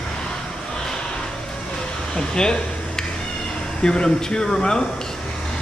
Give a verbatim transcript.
That's it. Give them two remotes.